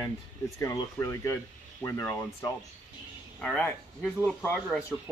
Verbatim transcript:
and it's going to look really good when they're all installed. All right, here's a little progress report.